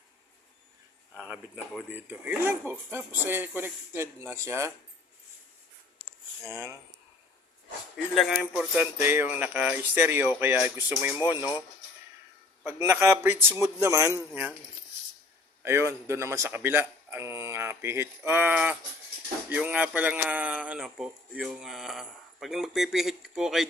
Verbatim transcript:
Nakakabit na po dito. Yun lang po. Tapos eh, connected na siya. Yan. Yun lang ang importante, yung naka-stereo. Kaya gusto mo yung mono. Pag naka-bridge mode naman, yan. Ayun, doon naman sa kabila ang uh, pihit. Ah, uh, yung nga uh, palang uh, ano po, yung uh, pag magpipihit po kayo